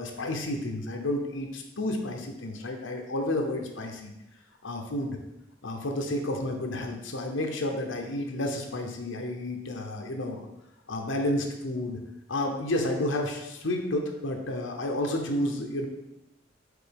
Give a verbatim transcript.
spicy things. I don't eat too spicy things, right? I always avoid spicy uh, food uh, for the sake of my good health. So I make sure that I eat less spicy. I eat, uh, you know, uh, balanced food. Um, yes, I do have sweet tooth, but uh, I also choose, you